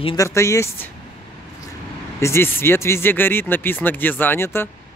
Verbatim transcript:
Индер-то есть. Здесь свет везде горит, написано, где занято.